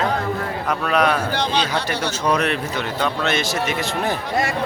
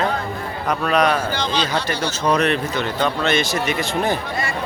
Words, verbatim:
আপনারা এই হাটটা একদম শহরের ভিতরে, তো আপনারা এসে দেখে শুনে